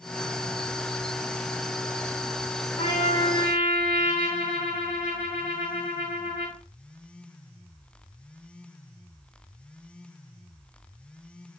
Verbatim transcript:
(no speech)